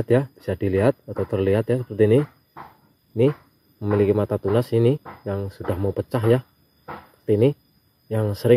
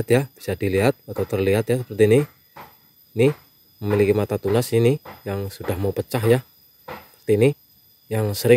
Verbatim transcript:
Ya, bisa dilihat atau terlihat ya seperti ini. Ini memiliki mata tunas ini yang sudah mau pecah ya. Seperti ini yang sering